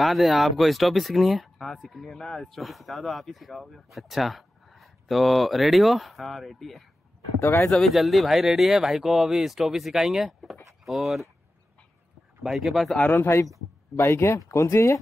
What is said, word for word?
हाँ दे, आपको स्टॉप ही सीखनी है? हाँ सीखनी है ना, स्टॉप ही सिखा दो, आप ही सिखाओगे। अच्छा तो रेडी हो? हाँ रेडी है। तो गाइस अभी जल्दी भाई रेडी है, भाई को अभी स्टॉप ही सिखाएंगे। और भाई के पास आर वन फाइव बाइक है, कौन सी है ये?